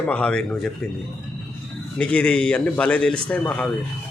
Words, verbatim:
మహావీర్ నువ్వు చెప్పింది నీకు ఇది అన్నీ భలే తెలుస్తాయి మహావీర్.